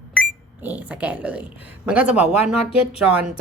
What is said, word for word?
นี่สแกนเลยมันก็จะบอกว่า not yet drawn